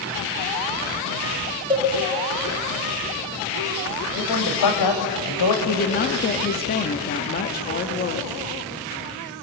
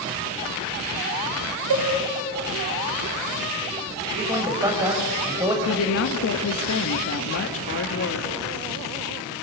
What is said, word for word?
What he did not get his fame without much hard work.